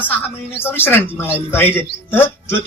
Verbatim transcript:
सहा महिन्याचा विश्रांती मिळाली पाहिजे. तर